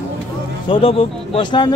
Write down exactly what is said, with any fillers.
Soda bu boshlanadi.